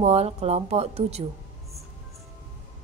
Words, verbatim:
Simbol kelompok tujuh.